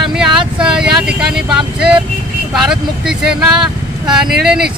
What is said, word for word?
आम्ही आज या ठिकाणी बामशेत भारत मुक्ती सेना निर्णय